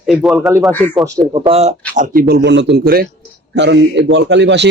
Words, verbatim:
এই বোয়ালখালীবাসীর কষ্টের কথা আর কি বলবো নতুন করে, কারণ এই বোয়ালখালীবাসী